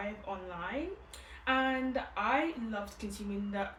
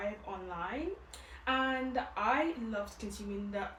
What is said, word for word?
online, and I loved consuming the